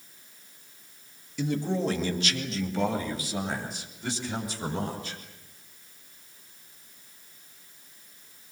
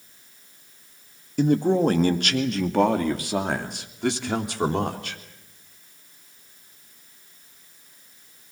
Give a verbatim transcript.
In the growing and changing body of science, this counts for much.